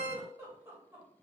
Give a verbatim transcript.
(no speech)